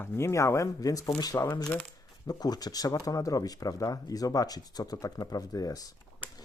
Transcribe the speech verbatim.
Nie miałem, więc pomyślałem, że no kurczę, trzeba to nadrobić, prawda? I zobaczyć, co to tak naprawdę jest.